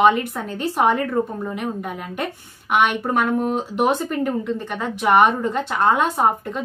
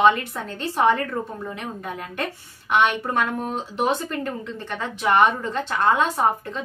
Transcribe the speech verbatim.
Solids అనేది solid రూపంలోనే ఉండాలి. అంటే ఆ ఇప్పుడు మనము దోస పిండి ఉంటుంది కదా, జారుడుగా చాలా సాఫ్ట్ గా